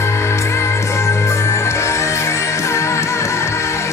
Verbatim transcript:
(no speech)